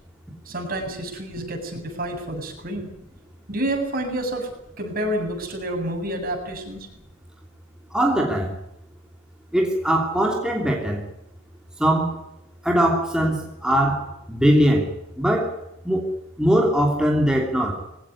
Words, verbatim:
Sometimes histories get simplified for the screen. Do you ever find yourself comparing books to their movie adaptations? All the time. It's a constant battle. Some adoptions are brilliant, but mo- more often than not,